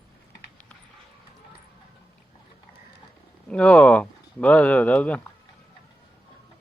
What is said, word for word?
Oh, બસ જાવ દે.